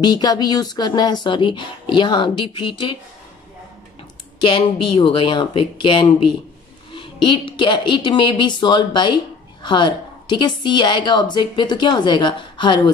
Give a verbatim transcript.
B का भी use करना है, सॉरी यहाँ डिफीटेड कैन बी होगा, यहाँ पे can be, it it may be solve by her, ठीक है, सी आएगा ऑब्जेक्ट पे तो क्या हो जाएगा, हर हो